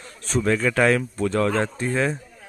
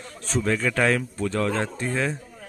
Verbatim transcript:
सुबह के टाइम पूजा हो जाती है।